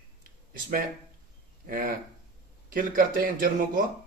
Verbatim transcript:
इसमें किल करते हैं इन जुर्मों को।